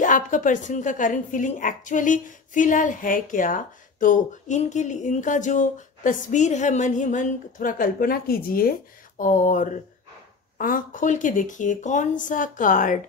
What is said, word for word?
कि आपका पर्सन का करंट फीलिंग एक्चुअली फिलहाल है क्या। तो इनके लिए इनका जो तस्वीर है मन ही मन थोड़ा कल्पना कीजिए और आँख खोल के देखिए कौन सा कार्ड